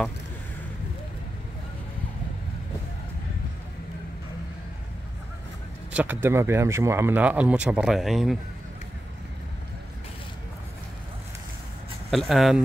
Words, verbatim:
تقدم بها مجموعة من المتبرعين. الآن